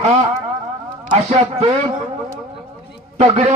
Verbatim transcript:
अशा दोन तगड्या